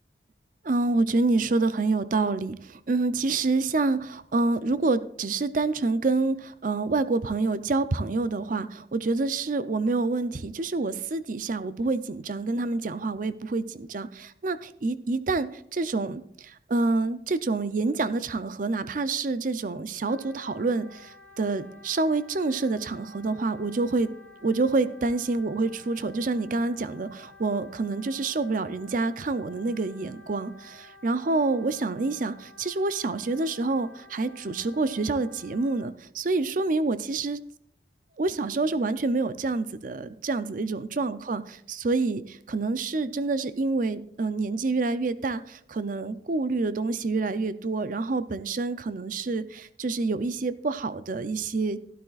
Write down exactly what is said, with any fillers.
嗯，我觉得你说的很有道理。嗯，其实像，嗯，如果只是单纯跟呃外国朋友交朋友的话，我觉得是我没有问题，就是我私底下我不会紧张，跟他们讲话我也不会紧张。那一一旦这种，嗯、这种演讲的场合，哪怕是这种小组讨论的稍微正式的场合的话，我就会我就会担心我会出丑。就像你刚刚讲的，我可能就是受不了人家看我的那个眼光。然后我想了一想，其实我小学的时候还主持过学校的节目呢，所以说明我其实我小时候是完全没有这样子的这样子的一种状况，所以可能是真的是因为呃年纪越来越大，可能顾虑的东西越来越多，然后本身可能是就是有一些不好的一些